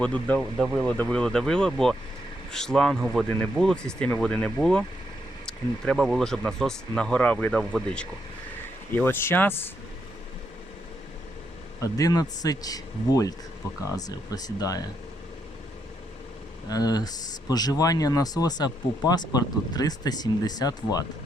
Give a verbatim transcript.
Воду давило, давило, давило, бо в шлангу води не було, в системі води не було. І треба було, щоб насос нагора видав водичку. І от зараз одинадцять вольт показує, просідає. Споживання насоса по паспорту триста сімдесят ватт.